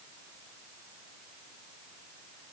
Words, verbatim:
(no speech)